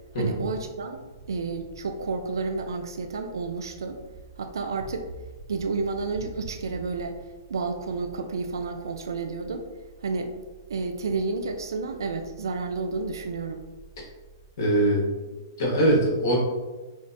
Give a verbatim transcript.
Hani hı hı. o açıdan e, çok korkularım ve anksiyetem olmuştu. Hatta artık gece uyumadan önce üç kere böyle balkonu, kapıyı falan kontrol ediyordum. Hani e, tedirginlik açısından evet zararlı olduğunu düşünüyorum. Ee, Ya evet, o